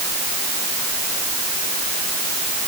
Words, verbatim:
(no speech)